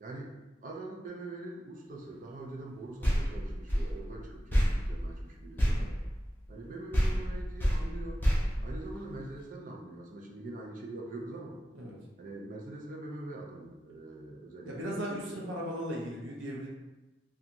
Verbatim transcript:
Yani adam B M W'nin ustası. Daha önceden Borusan'da çalışmış ve oradan çıkıp kendi dükkanını açmış birisi. Hani B M W'nin yönettiği anlıyor. Aynı zamanda Mercedes'ten de anlıyor. Aslında şimdi yine aynı şeyi yapıyoruz ama evet. Hani Mercedes ve B M W adına e, özellikle. Ya biraz daha üst sınıf arabalarla ilgili diyebilirim.